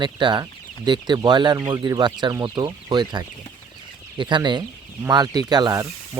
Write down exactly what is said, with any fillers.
অনেকটা দেখতে ব্রয়লার মুরগির বাচ্চার মতো হয়ে থাকে। এখানে মাল্টি কালার